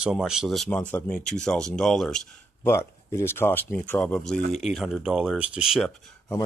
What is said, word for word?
so much, so this month I've made two thousand dollars. But it has cost me probably eight hundred dollars to ship. How much